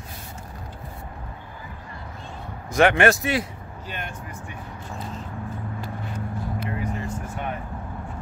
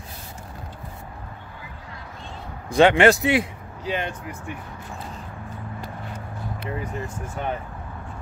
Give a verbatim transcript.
Is that Misty? Yeah, it's Misty. Gary's there, says hi.